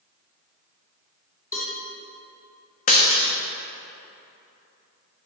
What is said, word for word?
(no speech)